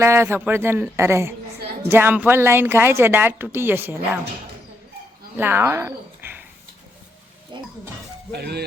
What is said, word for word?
સફરજન અરે જામફળ લાઈન ખાય છે, દાંત તૂટી જશે. લાવ લાવ